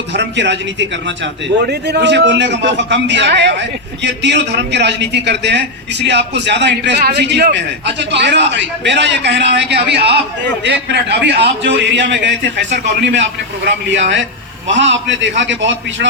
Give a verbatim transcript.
धर्म की राजनीति करना चाहते हैं, मुझे बोलने का मौका कम दिया गया है। ये तीनों धर्म की राजनीति करते हैं, इसलिए आपको ज्यादा इंटरेस्ट उसी चीज में है। अच्छा, तो मेरा मेरा ये कहना है कि अभी आप एक मिनट, अभी आप जो एरिया में गए थे, खैसर कॉलोनी में आपने प्रोग्राम लिया है, वहाँ आपने देखा कि बहुत पिछड़ा